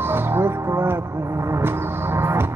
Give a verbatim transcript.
with gladness.